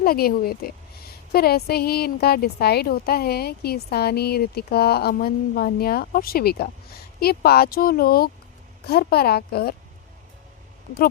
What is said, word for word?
लगे हुए थे। फिर ऐसे ही इनका डिसाइड होता है कि सानी, रितिका, अमन, वान्या और शिविका ये पांचों लोग घर पर आकर ग्रुप